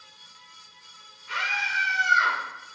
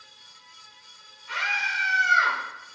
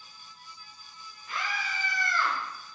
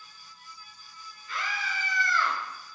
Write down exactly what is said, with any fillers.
(no speech)